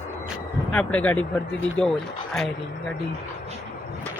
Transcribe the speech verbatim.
આપણે ગાડી ભરતી હતી, જો આ રહી ગાડી.